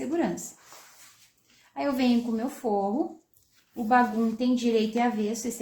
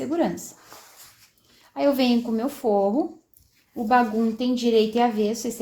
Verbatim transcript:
segurança. Aí eu venho com o meu forro, o bagum tem direito e avesso, esse